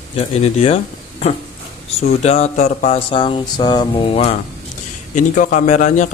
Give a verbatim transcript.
Ya, ini dia sudah terpasang semua. Ini kok kameranya